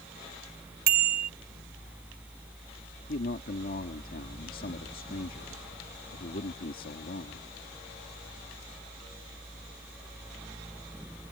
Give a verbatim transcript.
He had not been long in town and somewhat of a stranger. He wouldn't be so long.